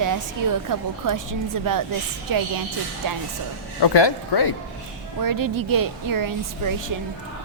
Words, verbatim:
To ask you a couple questions about this gigantic dinosaur. Okay, great. Where did you get your inspiration